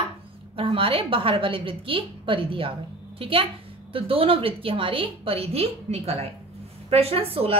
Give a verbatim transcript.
और हमारे बाहर वाले वृत्त की परिधि आ गई। ठीक है, तो दोनों वृत्त की हमारी परिधि निकल आई। प्रश्न सोलह